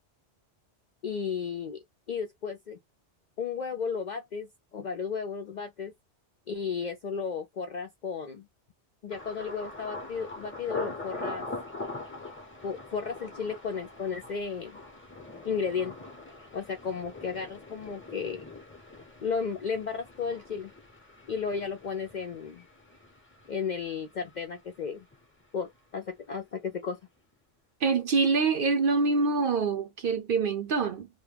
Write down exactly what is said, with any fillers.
y, y después eh, un huevo lo bates o varios huevos los bates y eso lo forras con, ya cuando el huevo está batido, batido lo forras, fo- forras el chile con, es- con ese ingrediente. O sea, como que agarras como que lo, em- le embarras todo el chile y luego ya lo pones en, en el sartén a que se, co- hasta, que- hasta que se cosa. El chile es lo mismo que el pimentón.